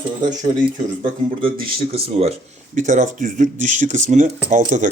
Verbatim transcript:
Sonra da şöyle itiyoruz. Bakın burada dişli kısmı var. Bir taraf düzdür. Dişli kısmını alta tak.